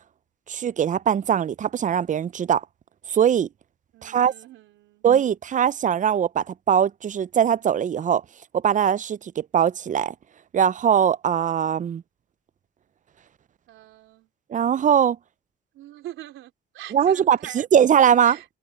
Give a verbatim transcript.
去给他办葬礼，他不想让别人知道，所以他，所以他想让我把他包，就是在他走了以后，我把他的尸体给包起来，然后啊、嗯然后然后是把皮剪下来吗？